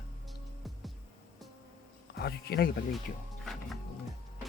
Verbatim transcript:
아주 진하게 발려있죠.